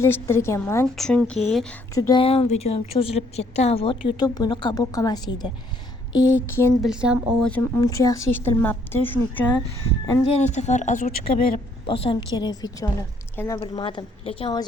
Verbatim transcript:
Birlashtirganman, chunki judayam videom cho'zilib ketdi. Avot YouTube buni qabul qilmasdi. E keyin bilsam ovozim uncha yaxshi eshitilmabdi. Shuning uchun endi yana safar oзвучка berib olsam kerak videoni. Yana bilmadim, lekin